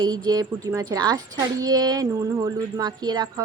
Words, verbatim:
এই যে পুঁটি মাছের আঁশ ছাড়িয়ে নুন হলুদ মাখিয়ে রাখা